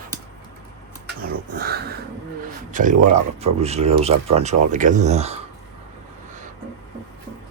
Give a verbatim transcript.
I don't know. Tell you what, I could probably lose that branch altogether there.